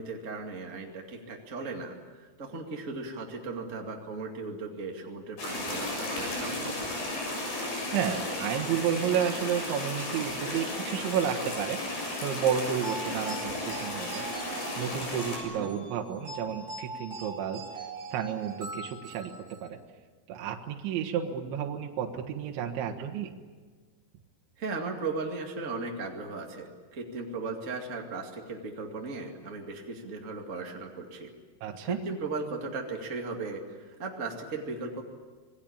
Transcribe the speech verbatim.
এর কারণে আইনটা ঠিকঠাক চলে না, তখন কি শুধু সচেতনতা বা কমিউনিটি উদ্যোগে সমুদ্রের পানি হ্যাঁ, আইন দুর্বল হলে আসলে কমিউনিটি উদ্যোগে কিছু সুফল আসতে পারে, তবে বড় পরিবর্তন আনা কোনো কঠিন হয় না। নতুন প্রযুক্তি বা উদ্ভাবন যেমন কৃত্রিম প্রবাল স্থানীয় উদ্যোগকে শক্তিশালী করতে পারে। তো আপনি কি এসব উদ্ভাবনী পদ্ধতি নিয়ে জানতে আগ্রহী? হ্যাঁ, আমার প্রবাল নিয়ে আসলে অনেক আগ্রহ আছে। কৃত্রিম প্রবাল চাষ আর প্লাস্টিকের বিকল্প নিয়ে আমি বেশ কিছুদিন হলো পড়াশোনা করছি। আচ্ছা। কৃত্রিম প্রবাল কতটা টেকসই হবে আর প্লাস্টিকের বিকল্প